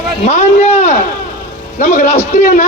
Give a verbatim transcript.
ಮಾನ್ಯ ನಮಗೆ ರಾಷ್ಟ್ರೀಯ